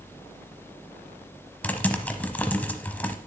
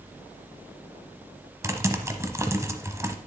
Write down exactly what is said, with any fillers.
(no speech)